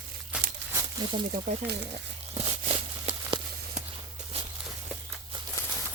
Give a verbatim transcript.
เราจะมีต้องไปทางนั้น